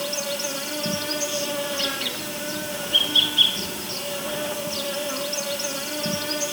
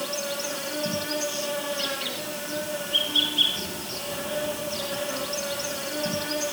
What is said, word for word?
(no speech)